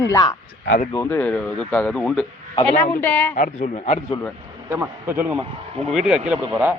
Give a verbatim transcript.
அதுக்கு வந்து இதுக்காக அது உண்டு. அதெல்லாம் அடுத்து சொல்லுவேன் அடுத்து சொல்லுவேன் ஏமா இப்போ சொல்லுங்கம்மா. உங்கள் வீட்டுக்கு கீழே போட போகிறா